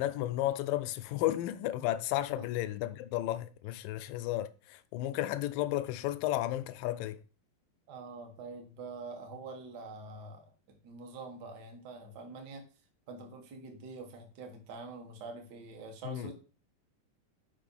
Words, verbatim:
هناك ممنوع تضرب السيفون بعد الساعة عشرة بالليل، ده بجد والله، مش مش هزار. وممكن حد يطلب لك الشرطة لو عملت الحركة دي. اه طيب، آه، هو ال- آه، النظام بقى، يعني انت في ألمانيا، فانت بتقول في جدية وفي حتية في التعامل ومش عارف ايه، شعر مم. اسود.